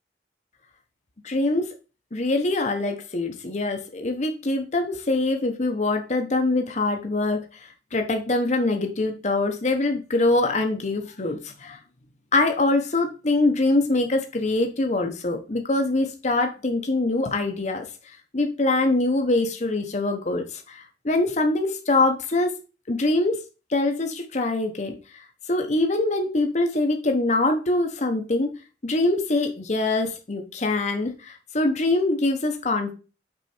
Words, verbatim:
Dreams really are like seeds, yes. If we keep them safe, if we water them with hard work, protect them from negative thoughts, they will grow and give fruits. I also think dreams make us creative also because we start thinking new ideas. We plan new ways to reach our goals. When something stops us, dreams tells us to try again. So even when people say we cannot do something, dreams say yes, you can. So dream gives us confidence